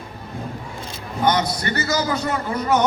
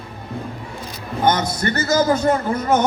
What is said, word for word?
আর city corporation ঘোষণা